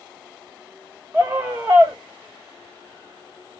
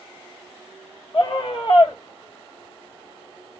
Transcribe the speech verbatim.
(no speech)